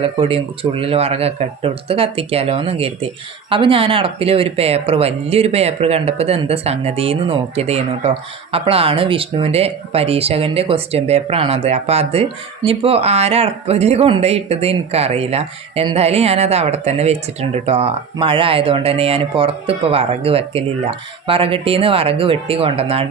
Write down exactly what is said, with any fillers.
പൊടിയും ചുള്ളിൽ വറകൊക്കെ ഇട്ട് കൊടുത്ത് കത്തിക്കാമല്ലോ എന്നും കരുതി. അപ്പോൾ ഞാൻ അടപ്പിൽ ഒരു പേപ്പർ വലിയൊരു പേപ്പർ കണ്ടപ്പോൾ ഇത് എന്താ സംഗതി എന്ന് നോക്കിയതേന്നു കേട്ടോ. അപ്പോഴാണ് വിഷ്ണുവിൻ്റെ പരീക്ഷകൻ്റെ ക്വസ്റ്റ്യൻ പേപ്പറാണത്. അപ്പോൾ അത് ഇനിയിപ്പോൾ ആരടപ്പിൽ കൊണ്ടുപോയിട്ടത് എനിക്കറിയില്ല. എന്തായാലും ഞാനത് അവിടെ തന്നെ വെച്ചിട്ടുണ്ട് കേട്ടോ. മഴ ആയതുകൊണ്ട് തന്നെ ഞാൻ പുറത്ത് ഇപ്പോൾ വിറക് വെക്കലില്ല. വിറകെട്ടിന്ന് വിറക് വെട്ടി കൊണ്ടുവന്നാണ്ട്